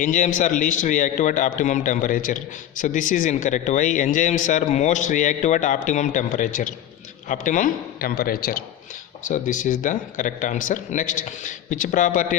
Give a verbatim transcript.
Enzymes are least reactive at optimum temperature. So this is incorrect. Why? Enzymes are most reactive at optimum temperature. Optimum temperature. So this is the correct answer. Next, which property